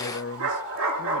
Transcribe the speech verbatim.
smithereens.